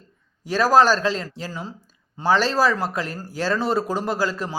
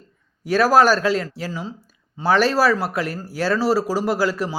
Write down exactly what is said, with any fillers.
இரவாளர்கள் என்னும் மலைவாழ் மக்களின் இருநூறு குடும்பங்களுக்கு